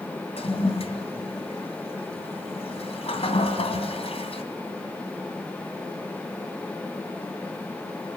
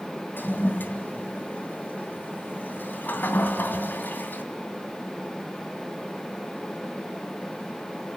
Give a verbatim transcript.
(no speech)